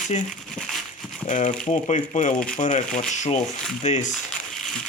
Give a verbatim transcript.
По PayPal переклад йшов десь